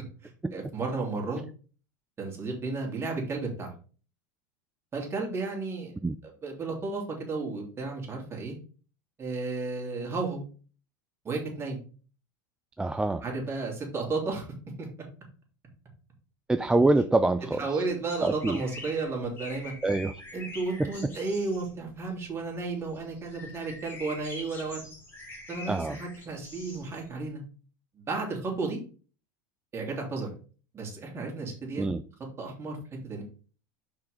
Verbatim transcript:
في مرّة من المرّات كان صديق لينا بيلاعب الكلب بتاعه، فالكلب يعني إمم. ب بلطافة كده وبتاع مش عارفة إيه، آآ هَوهَو وهي كانت نايمة. أها. عارف بقى سِت قطاطة؟ اتحوّلت طبعًا خالص، اتحوّلت بقى القطاطة أكيد. المصرية لمّا تبقى نايمة، أيوه. أنتم أنتم أنت إيه وما بتفهمش وأنا نايمة وأنا كذا، بتلاعب الكلب وأنا إيه وأنا وأنا، قُلت لها: "بس يا آه. حاج إحنا آسفين وحقِّك علينا." بعد الخطوة دي هي جات اعتذرت، بس إحنا عرفنا إن الست ديّة إمم. خَط أحمر في حتّة تانية.